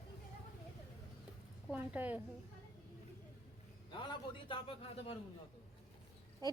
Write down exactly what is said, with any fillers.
কোনটাই না না বৌদি চাপা খাওয়াতে পারবো না তো।